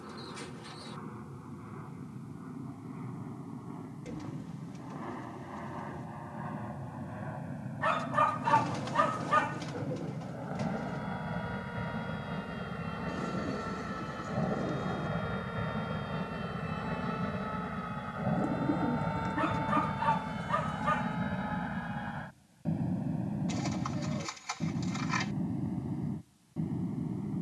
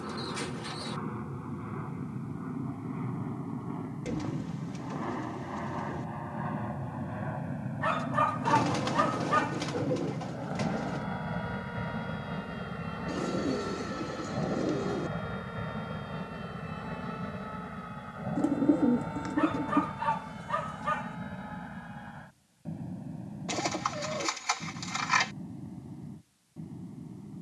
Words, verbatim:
(no speech)